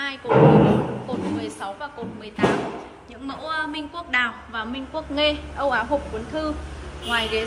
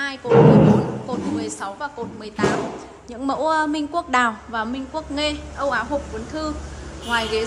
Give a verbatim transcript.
hai, cột mười bốn, cột mười sáu và cột mười tám. Những mẫu Minh Quốc đào và Minh Quốc nghê, Âu Á hộp cuốn thư. Ngoài ghế